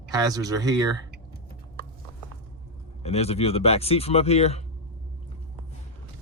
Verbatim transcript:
Hazards are here. And there's a view of the back seat from up here.